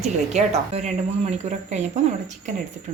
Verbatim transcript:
ഫ്രിഡ്ജിൽ വെക്കുക കേട്ടോ. രണ്ട് മൂന്ന് മണിക്കൂറൊക്കെ കഴിഞ്ഞപ്പോൾ നമ്മുടെ ചിക്കൻ എടുത്തിട്ടുണ്ട്.